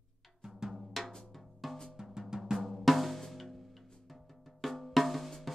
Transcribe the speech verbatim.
(no speech)